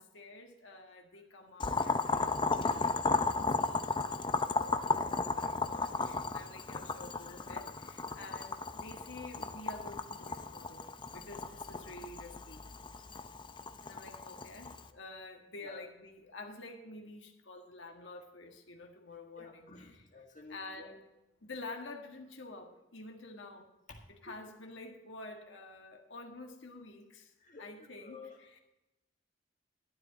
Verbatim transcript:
Stairs, uh, they come out and they're like, "Okay, let's go to the sea." So we go to the beach. I'm like, "Yeah, sure, go ahead." And they say we are going to miss the boat because this is really risky. And I'm like, "Okay." Uh, they are like, "We." I was like, "Maybe you should call the landlord first, you know, tomorrow Yeah, morning." absolutely. Yeah. And the landlord didn't show up even till now. It has been like what, uh, almost two weeks, I think.